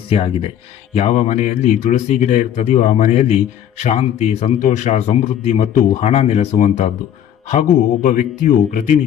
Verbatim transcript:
ಆಗಿದೆ. ಯಾವ ಮನೆಯಲ್ಲಿ ತುಳಸಿ ಗಿಡ ಇರ್ತದೆಯೋ ಆ ಮನೆಯಲ್ಲಿ ಶಾಂತಿ, ಸಂತೋಷ, ಸಮೃದ್ಧಿ ಮತ್ತು ಹಣ ನೆಲೆಸುವಂತಹದ್ದು. ಹಾಗೂ ಒಬ್ಬ ವ್ಯಕ್ತಿಯು ಪ್ರತಿನಿತ್ಯ